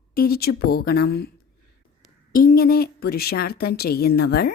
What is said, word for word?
തിരിച്ചു പോകണം. ഇങ്ങനെ പുരുഷാർത്ഥം ചെയ്യുന്നവർ